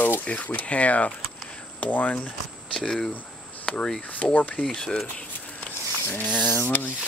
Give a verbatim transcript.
So if we have one, two, three, four pieces, and let me